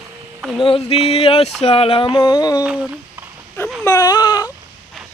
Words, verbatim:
Buenos días al amor. Mamá.